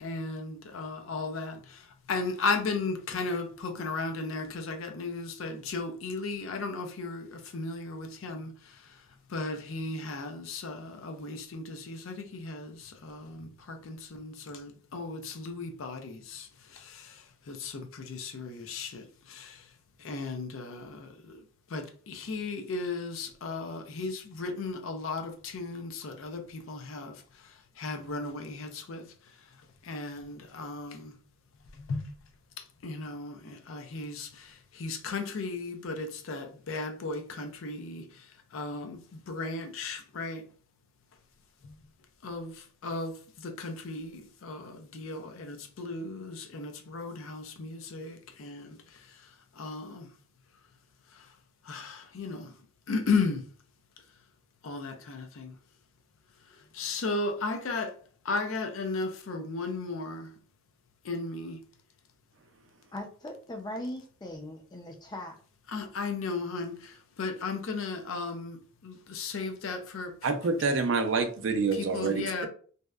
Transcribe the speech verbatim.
and uh, all that. And I've been kind of poking around in there because I got news that Joe Ely, I don't know if you're familiar with him, but he has uh, a wasting disease. I think he has um, Parkinson's or, oh, it's Lewy bodies. It's some pretty serious shit. And, uh, but he is, uh, he's written a lot of tunes that other people have had runaway hits with. And, um, you know, uh, he's, he's country, but it's that bad boy country um, branch, right, of, of the country uh, deal. And it's blues and it's roadhouse music and, um, you know, all that kind of thing. So I got I got enough for one more in me. I put the Ray thing in the chat. I, I know, hon, but I'm gonna um, save that for. I put that in my like videos people, already. Yeah.